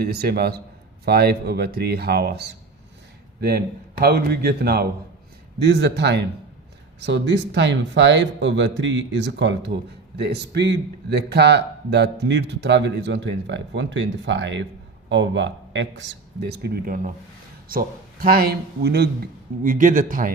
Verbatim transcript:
is the same as five over three hours. Then how would we get now? This is the time. So this time five over three is equal to the speed the car that need to travel is one twenty-five. one twenty-five over x, the speed we don't know. So time, we know we get the time.